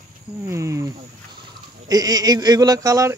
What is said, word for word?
এগুলা কালার